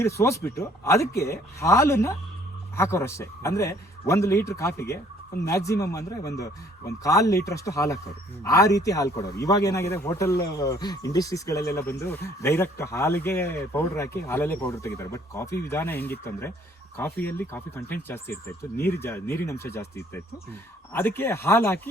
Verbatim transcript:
ಸೋಸ್ಬಿಟ್ಟು ಅದಕ್ಕೆ ಹಾಲನ್ನ ಹಾಕೋರಷ್ಟೇ. ಅಂದ್ರೆ ಒಂದು ಲೀಟರ್ ಕಾಫಿಗೆ ಒಂದು ಮ್ಯಾಕ್ಸಿಮಮ್ ಅಂದ್ರೆ ಒಂದು ಒಂದು ಕಾಲ್ ಲೀಟರ್ ಅಷ್ಟು ಹಾಲು ಹಾಕೋರು, ಆ ರೀತಿ ಹಾಲು ಕೊಡೋರು. ಇವಾಗ ಏನಾಗಿದೆ, ಹೋಟೆಲ್ ಇಂಡಸ್ಟ್ರೀಸ್ ಗಳಲ್ಲೆಲ್ಲ ಬಂದು ಡೈರೆಕ್ಟ್ ಹಾಲಿಗೆ ಪೌಡರ್ ಹಾಕಿ ಹಾಲಲ್ಲೇ ಪೌಡರ್ ತೆಗಿತಾರೆ. ಬಟ್ ಕಾಫಿ ವಿಧಾನ ಹೆಂಗಿತ್ತಂದ್ರೆ ಕಾಫಿಯಲ್ಲಿ ಕಾಫಿ ಕಂಟೆಂಟ್ ಜಾಸ್ತಿ ಇರ್ತಾ ಇತ್ತು, ನೀರು ನೀರಿನ ಅಂಶ ಜಾಸ್ತಿ ಇರ್ತಾ ಇತ್ತು, ಅದಕ್ಕೆ ಹಾಲು ಹಾಕಿ